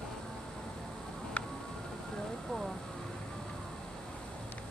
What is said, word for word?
Really cool.